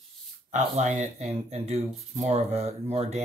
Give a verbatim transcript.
outline it and, and do more of a more damage.